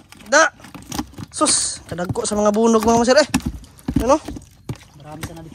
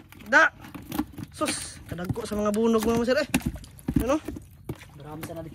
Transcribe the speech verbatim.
Da. Sus, kadagko sa mga bunog mga master eh. Ano? Marami ka na